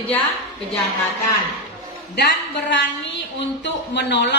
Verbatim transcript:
kerja kejahatan dan berani untuk menolak